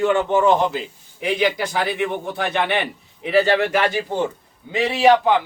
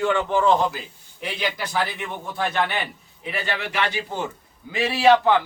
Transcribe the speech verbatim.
ওরা বড় হবে। এই যে একটা শাড়ি দিব কোথায় জানেন? এটা যাবে গাজীপুর। মেরি আপা